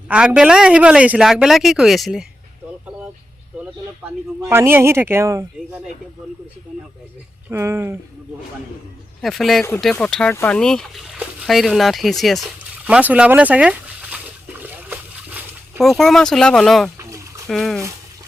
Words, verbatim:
আগবেলাই আহিব লাগিছিলে। আগবেলা কি কৰি আছিলে? পানী আহি থাকে। অঁ এফালে গোটেই পথাৰত পানী। সেইটো নাট সিঁচি আছে। মাছ ওলাবনে চাগে? সৰু সৰু মাছ ওলাব ন?